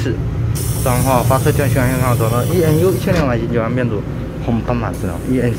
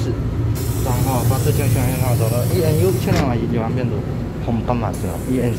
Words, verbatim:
是彰化发射证宣言号找到 E N U 一千两百斤九万变组，红斑马石哦 E N